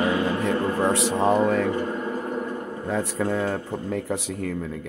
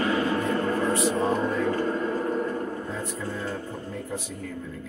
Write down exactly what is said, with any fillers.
and hit reverse hollowing. That's gonna put, make us a human again.